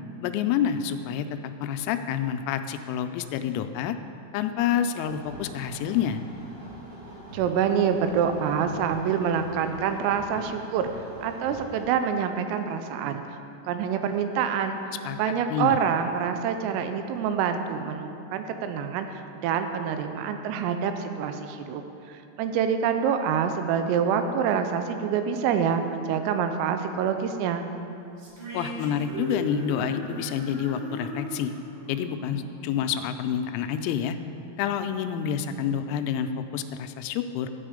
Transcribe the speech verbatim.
Bagaimana supaya tetap merasakan manfaat psikologis dari doa tanpa selalu fokus ke hasilnya? Coba nih berdoa sambil menekankan rasa syukur atau sekedar menyampaikan perasaan, bukan hanya permintaan. Sepakat Banyak nih. orang merasa cara ini tuh membantu menumbuhkan ketenangan dan penerimaan terhadap situasi hidup. Menjadikan doa sebagai waktu relaksasi juga bisa ya menjaga manfaat psikologisnya. Wah, menarik juga nih, doa itu bisa jadi waktu refleksi. Jadi bukan cuma soal permintaan aja ya. Kalau ingin membiasakan doa dengan fokus ke rasa syukur,